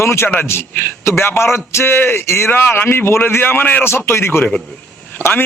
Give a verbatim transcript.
তনু চ্যাটার্জি। তো ব্যাপার হচ্ছে এরা আমি বলে দেওয়া মানে এরা সব তৈরি করে ফেলবে। আমি